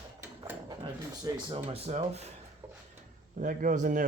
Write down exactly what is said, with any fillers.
I can say so myself. That goes in there.